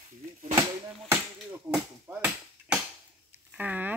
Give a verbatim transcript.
Sí, por eso hoy no hemos ido con mi compadre. Ah.